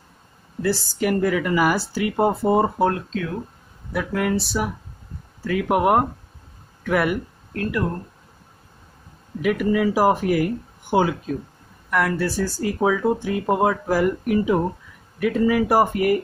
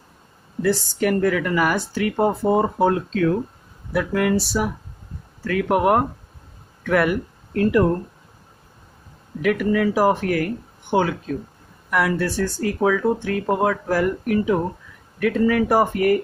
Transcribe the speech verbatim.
This can be written as three power four whole cube, that means uh, three power twelve into determinant of A whole cube, and this is equal to three power twelve into determinant of A